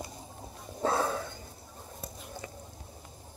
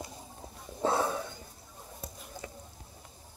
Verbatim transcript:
(no speech)